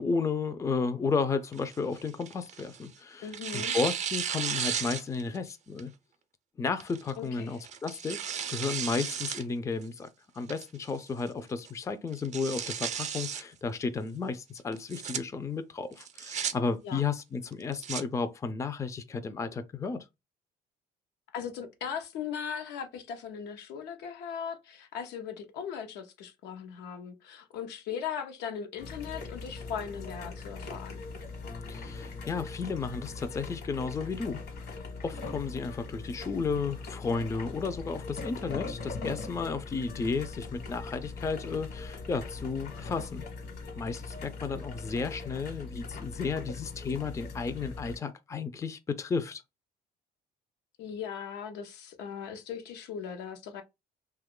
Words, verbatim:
ohne äh, oder halt zum Beispiel auf den Kompost werfen. Und Mhm. Borsten kommen halt meist in den Restmüll. Nachfüllpackungen Okay. aus Plastik gehören meistens in den gelben Sack. Am besten schaust du halt auf das Recycling-Symbol auf der Verpackung, da steht dann meistens alles Wichtige schon mit drauf. Aber wie Ja. hast du denn zum ersten Mal überhaupt von Nachhaltigkeit im Alltag gehört? Also zum ersten Mal habe ich davon in der Schule gehört, als wir über den Umweltschutz gesprochen haben. Und später habe ich dann im Internet und durch Freunde mehr dazu erfahren. Ja, viele machen das tatsächlich genauso wie du. Oft kommen sie einfach durch die Schule, Freunde oder sogar auf das Internet das erste Mal auf die Idee, sich mit Nachhaltigkeit äh, ja, zu befassen. Meistens merkt man dann auch sehr schnell, wie sehr dieses Thema den eigenen Alltag eigentlich betrifft. Ja, das äh, ist durch die Schule, da hast du recht.